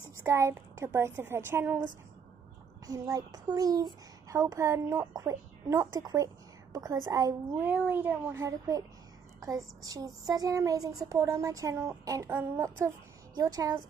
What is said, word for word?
Subscribe to both of her channels, and like, please help her not quit, not to quit, because I really don't want her to quit, because she's such an amazing supporter on my channel and on lots of your channels